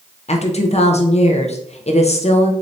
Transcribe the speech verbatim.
After two thousand years, it is still